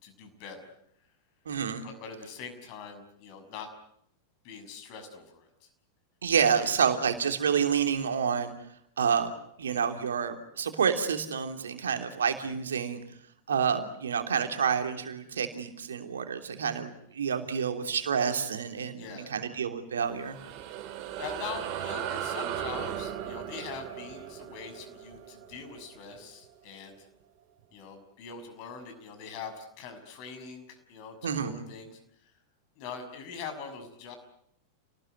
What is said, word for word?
to do better, but, Mhm. but at the same time, you know, not being stressed over it. Yeah, so, like, just really leaning on, uh, you know, your support systems and kind of, like, using, uh, you know, kinda tried and true techniques in order to kind of, you know, deal with stress and and and Yeah. kinda deal with failure. Now, now in, in some jobs, you know, they have means and ways for you to deal with stress and, you know, be able to learn that, you know, they have kind of training, you know, to learn Mhm. things. Now, if you have one of those jobs